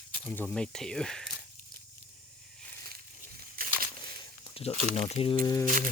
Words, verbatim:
Còn rồi mệt thế ơi. Tôi đợi tình nào thế